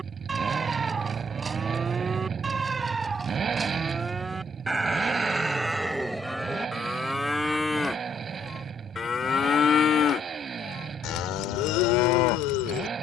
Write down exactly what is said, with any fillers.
(no speech)